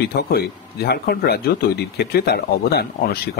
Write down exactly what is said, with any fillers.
পৃথক হয়ে ঝাড়খণ্ড রাজ্য তৈরির ক্ষেত্রে তার অবদান অনস্বীকার্য।